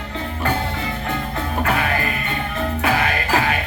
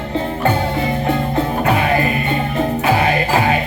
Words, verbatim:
Ai, ai, ai.